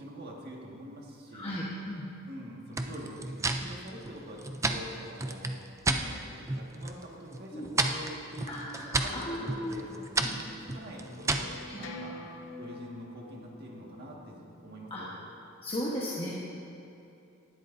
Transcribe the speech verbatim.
その方が強いと思いますし、はい、うん、その通りですね。されることはちょっと不安なことも最初にかなりオリジンの貢献になっているのかなって思います。あ、そうですね。